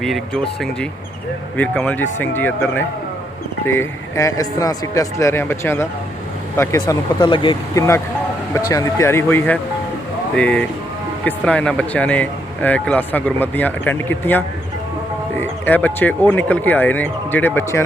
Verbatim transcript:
ਵੀਰ ਜੋਤ ਸਿੰਘ ਜੀ, ਵੀਰ ਕਮਲਜੀਤ ਸਿੰਘ ਜੀ ਇੱਧਰ ਨੇ। ਤੇ ਇਹ ਇਸ ਤਰ੍ਹਾਂ ਅਸੀਂ ਟੈਸਟ ਲੈ ਰਹੇ ਹਾਂ ਬੱਚਿਆਂ ਦਾ, ਤਾਂ ਕਿ ਸਾਨੂੰ ਪਤਾ ਲੱਗੇ ਕਿ ਕਿੰਨਾ ਬੱਚਿਆਂ ਦੀ ਤਿਆਰੀ ਹੋਈ ਹੈ ਤੇ ਕਿਸ ਤਰ੍ਹਾਂ ਇਹਨਾਂ ਬੱਚਿਆਂ ਨੇ ਕਲਾਸਾਂ ਗੁਰਮਤਿ ਦੀਆਂ ਅਟੈਂਡ ਕੀਤੀਆਂ। ਤੇ ਇਹ ਬੱਚੇ ਉਹ ਨਿਕਲ ਕੇ ਆਏ ਨੇ ਜਿਹੜੇ ਬੱਚਿਆਂ